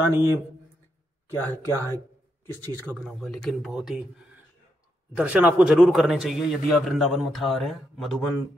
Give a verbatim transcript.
पता नहीं ये क्या है क्या है किस चीज़ का बना हुआ है, लेकिन बहुत ही दर्शन आपको जरूर करने चाहिए यदि आप वृंदावन मथुरा आ रहे हैं। मधुबन